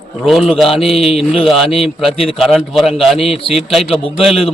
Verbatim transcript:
రోడ్లు కానీ ఇండ్లు కానీ ప్రతిది కరెంటు పరం కానీ స్ట్రీట్ లైట్ల బుగ్గే లేదు.